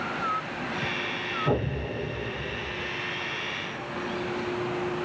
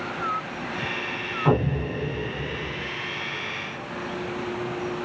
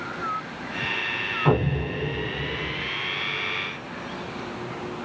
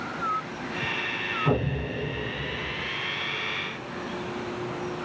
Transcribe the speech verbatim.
(no speech)